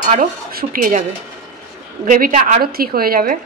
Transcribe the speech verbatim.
আরও শুকিয়ে যাবে, গ্রেভিটা আরও ঠিক হয়ে যাবে।